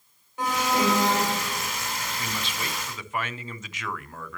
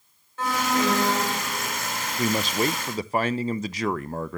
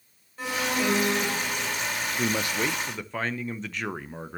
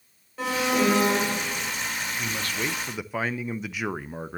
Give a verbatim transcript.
We must wait for the finding of the jury, Margaret.